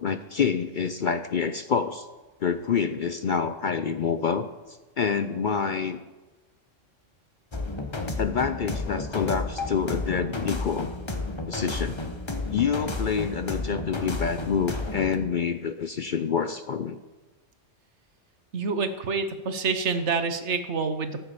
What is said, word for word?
My king is slightly exposed. Your queen is now highly mobile, and my advantage has collapsed to a dead equal position. You played an objectively bad move and made the position worse for me. You equate a position that is equal with the